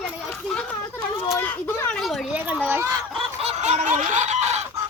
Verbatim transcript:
ഇത് മാത്രമാണ് കോഴി. ഇതിനാണ് കോഴിയെ കണ്ട കോഴി.